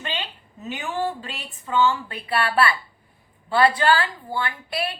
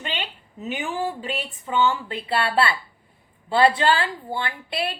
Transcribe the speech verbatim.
break, new bricks from Brickabad. Bhajan wanted